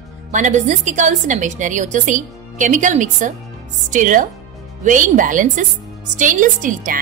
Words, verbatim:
మన బిజినెస్ కి కావాల్సిన మెషినరీ వచ్చేసి chemical mixer, stirrer, weighing balances, stainless steel tank,